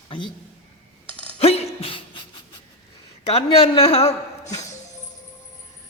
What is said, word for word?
ไอ้เฮ้ยการเงินนะครับ